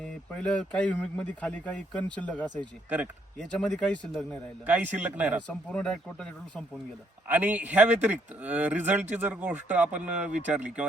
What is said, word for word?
पहिलं काही ह्युमिक मध्ये खाली काही कण शिल्लक असायचे. करेक्ट. याच्यामध्ये काही शिल्लक नाही राहिलं. काही शिल्लक नाही राहिलं. संपूर्ण डायरेक्ट टोटल संपून गेलं. आणि ह्या व्यतिरिक्त रिझल्टची जर गोष्ट आपण विचारली किंवा